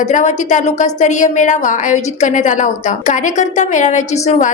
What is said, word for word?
भद्रावती तालुकास्तरीय मेळावा आयोजित करण्यात आला होता। कार्यकर्ता मेळाव्याची सुरुवात